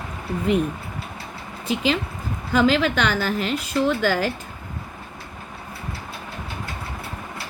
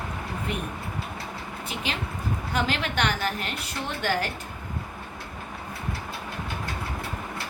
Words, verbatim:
We. ठीक है, हमें बताना है शो दैट